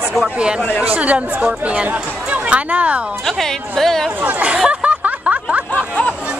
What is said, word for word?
Scorpion. You should have done Scorpion. I know. Okay.